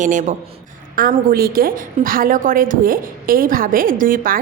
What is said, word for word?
নেব। আমগুলিকে ভালো করে ধুয়ে এইভাবে দুই পাশ